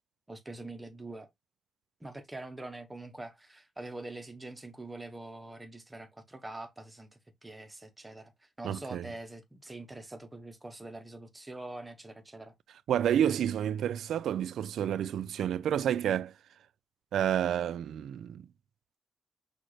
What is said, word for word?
Ho speso milleduecento, ma perché era un drone comunque avevo delle esigenze in cui volevo registrare a quattro K, sessanta fps, eccetera. Non so Ok. te se sei interessato a quel discorso della risoluzione, eccetera, eccetera. Guarda, io sì, sono interessato al discorso della risoluzione, però sai che ehm,